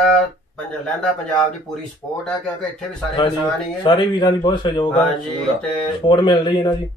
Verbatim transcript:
लैंदा पंजाब दी पूरी सपोर्ट है क्योंकि इत्थे भी सारे किसान ही है, सारे वीरां दी बहुत सहयोग है, सपोर्ट मिल रही है ना जी।